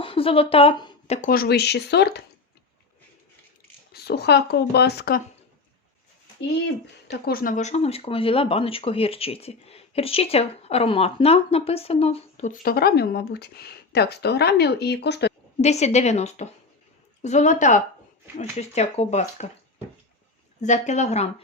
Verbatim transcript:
золота, також вищий сорт, суха ковбаска. І також на Бажановському взяла баночку гірчиці. Гірчиця ароматна, написано, тут сто грамів, мабуть. Так, сто грамів і коштує десять дев'яносто. Золота, ось ця ковбаска, за кілограм